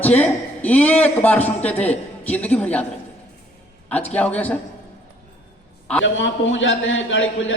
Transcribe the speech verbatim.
एक बार सुनते थे, जिंदगी भर याद रखते थे। आज क्या हो गया सर? आज वहां पहुंच जाते हैं, गाड़ी खुल जाती है।